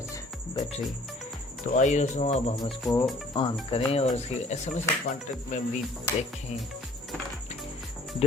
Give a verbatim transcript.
Battery. तो आइए दोस्तों अब हम इसको ऑन करें और इसकी एस एम एस और कॉन्टैक्ट मेमोरी देखें।